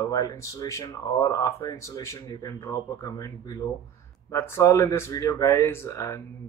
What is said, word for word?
while installation or after installation, you can drop a comment below. That's all in this video, guys, and